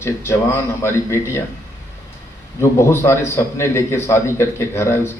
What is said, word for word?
जवान हमारी बेटियां जो बहुत सारे सपने लेके शादी करके घर आए, उसके